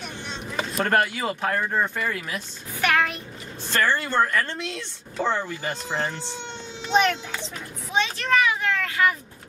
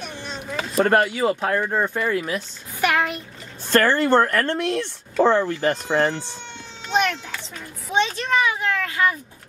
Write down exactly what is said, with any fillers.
What about you, a pirate or a fairy, miss? Fairy. Fairy? We're enemies? Or are we best friends? We're best friends. Would you rather have